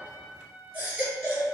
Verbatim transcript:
(no speech)